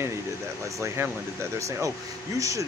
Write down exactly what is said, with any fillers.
He did that. Leslie Hamlin did that. They're saying, oh, you should